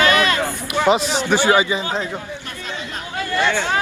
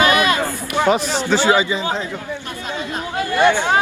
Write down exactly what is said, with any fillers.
Pas, dessus aja yang